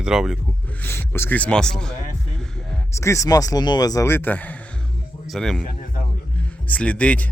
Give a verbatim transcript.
Гідравліку, скрізь масло. Скрізь масло нове залите, за ним слідить.